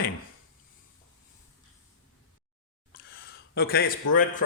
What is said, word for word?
Okay, it's breadcrumbs.